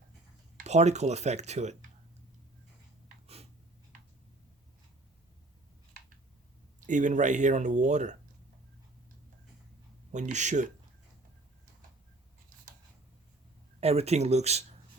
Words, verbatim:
particle effect to it. Even right here on the water, when you shoot, everything looks